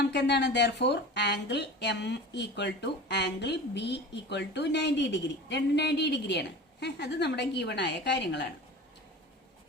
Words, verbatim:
നമുക്ക് എന്താണ് therefore angle M equal to angle B equal to ninety degree. രണ്ട് ninety ഡിഗ്രിയാണ്. അത് നമ്മുടെ ഗീവൺ ആയ കാര്യങ്ങളാണ്.